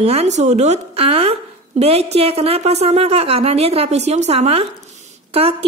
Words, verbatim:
dengan sudut A B C. Kenapa sama Kak? Karena dia trapesium sama kaki.